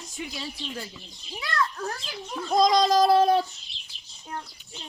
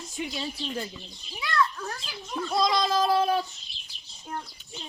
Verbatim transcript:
Türkiye'nin tüm bölgeleri. Ne? Ola ola ola ola.